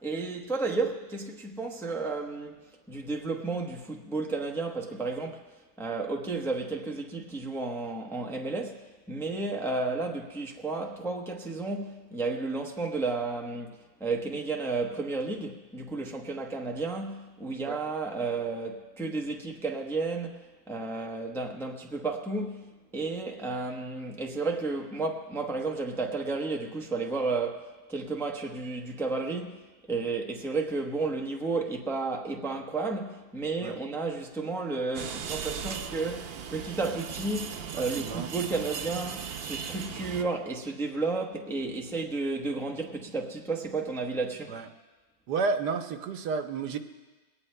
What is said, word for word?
Et toi d'ailleurs, qu'est-ce que tu penses euh, du développement du football canadien? Parce que par exemple, euh, ok, vous avez quelques équipes qui jouent en, en M L S, mais euh, là, depuis, je crois, trois ou quatre saisons, il y a eu le lancement de la euh, Canadian euh, Premier League, du coup le championnat canadien, où il y a euh, que des équipes canadiennes euh, d'un d'un petit peu partout. Et, euh, et c'est vrai que moi, moi, par exemple, j'habite à Calgary et du coup, je suis allé voir euh, quelques matchs du, du Cavalry. Et, et c'est vrai que bon, le niveau n'est pas, est pas incroyable, mais Ouais. on a justement le, cette sensation que petit à petit, euh, le football canadien se structure et se développe et essaye de, de grandir petit à petit. Toi, c'est quoi ton avis là-dessus? Ouais. Ouais, non, c'est cool ça. Moi, j'ai